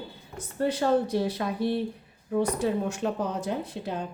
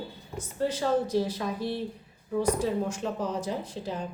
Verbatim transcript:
special যে শাহি রোস্টের মশলা পাওয়া যায় সেটা